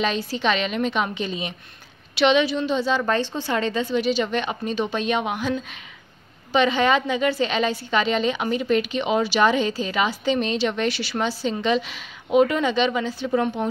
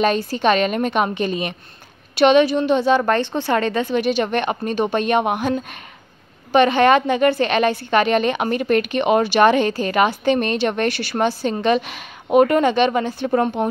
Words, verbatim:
L I सी कार्यालय में काम के लिए। चौदह जून दो हज़ार बाईस को साढ़े दस बजे जब वे अपनी दोपहिया वाहन पर हयात नगर से एल आई सी कार्यालय अमीरपेट की ओर जा रहे थे, रास्ते में जब वे सुषमा सिंगल ऑटो नगर वनस्थलीपुरम पहुंचे